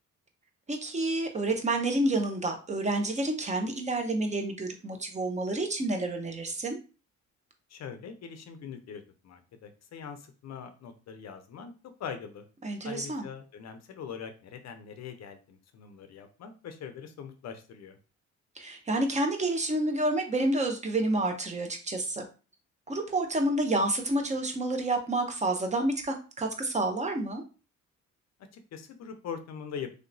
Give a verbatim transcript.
Peki, öğretmenlerin yanında öğrencilerin kendi ilerlemelerini görüp motive olmaları için neler önerirsin? Şöyle, gelişim günlükleri tutmak ya da kısa yansıtma notları yazmak çok faydalı. Enteresan. Ayrıca dönemsel olarak nereden nereye geldim sunumları yapmak başarıları somutlaştırıyor. Yani kendi gelişimimi görmek benim de özgüvenimi artırıyor açıkçası. Grup ortamında yansıtma çalışmaları yapmak fazladan bir kat- katkı sağlar mı? Açıkçası grup ortamında